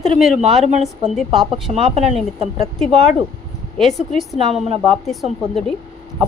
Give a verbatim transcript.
మీరు మారు మనసు పొంది పాప క్షమాపణ నిమిత్తం ప్రతివాడు యేసుక్రీస్తు నామమున బాప్తిస్వం పొందుడి.